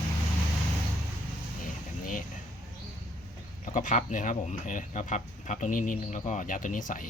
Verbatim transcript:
นี่แบบนี้แล้วก็พับนะครับผมแล้วพับพับตรงนี้นิดนึงแล้วก็ยัดตัวนี้ใส่